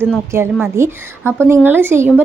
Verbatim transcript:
നോക്കിയാലും മതി. അപ്പോൾ നിങ്ങൾ ചെയ്യുമ്പോൾ